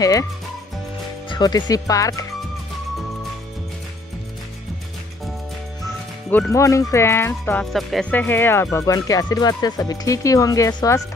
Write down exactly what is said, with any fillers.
है छोटी सी park. Good morning friends. तो आप सब कैसे हैं और भगवान के आशीर्वाद से सभी ठीक ही होंगे, स्वस्थ